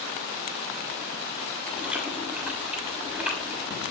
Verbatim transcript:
(no speech)